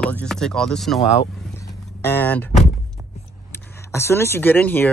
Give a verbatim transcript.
Let's just take all the snow out. And as soon as you get in here,